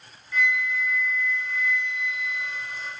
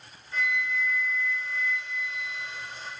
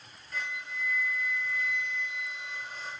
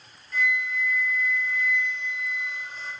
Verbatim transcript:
(no speech)